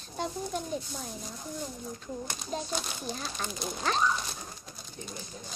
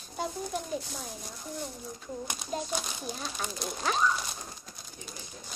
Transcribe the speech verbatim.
เราเพิ่งเป็นเด็กใหม่นะเพิ่งลง ยูทูบ ได้แค่สี่ห้าอันเองนะ